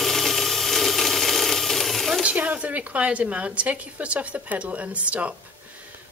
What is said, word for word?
Once you have the required amount, take your foot off the pedal and stop.